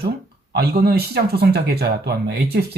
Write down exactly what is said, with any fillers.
중 아 이거는 시장 조성자 계좌야 또 아니면 에이치에프씨